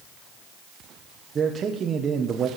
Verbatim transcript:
They're taking it in the way